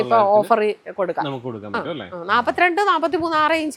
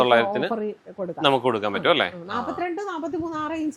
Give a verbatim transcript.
നമുക്ക് കൊടുക്കാൻ പറ്റും അല്ലേ? നാപ്പത്തിരണ്ട് നാപ്പത്തി മൂന്ന് ആ റേഞ്ച്